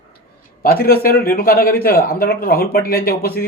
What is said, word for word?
पाथरी रस्त्यावरील रेणुकानगर इथं आमदार डॉक्टर राहुल पाटील यांच्या उपस्थितीत